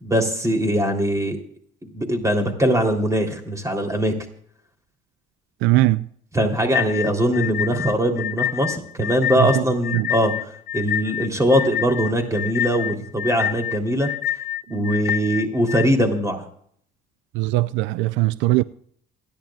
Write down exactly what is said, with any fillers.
بس يعني ب- انا بتكلم على المناخ مش على الاماكن. تمام. فاهم حاجه؟ يعني اظن ان مناخها قريب من مناخ مصر كمان بقى اصلا. اه ال- الشواطئ برضو هناك جميله والطبيعه هناك جميله و... وفريده من نوعها. بالظبط، ده حقيقة فعلا استراليا.